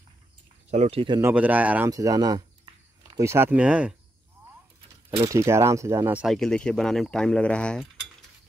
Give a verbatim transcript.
चलो ठीक है, नौ बज रहा है, आराम से जाना। कोई साथ में है? चलो ठीक है, आराम से जाना। साइकिल देखिए बनाने में टाइम लग रहा है,